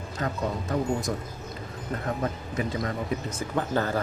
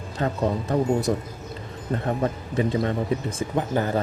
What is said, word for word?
ภาพของพระอุโบสถนะครับวัดเบญจมาบพิตรดุสิตวนาราม